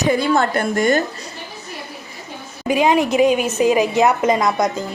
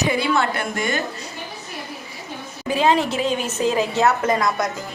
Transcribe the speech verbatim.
தெரிய மாட்டேங்குது. பிரியாணி கிரேவி செய்கிற கேப்பில் நான் பார்த்தீங்கன்னா